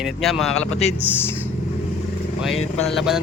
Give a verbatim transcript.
Init nga mga kalapatids. Mainit pa ng labanan